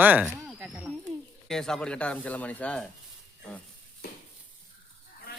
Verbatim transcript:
சாப்பாடு கட்ட ஆரம்பிச்சிடலாம் மனிஷா.